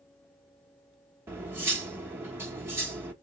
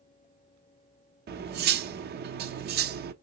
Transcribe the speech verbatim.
(no speech)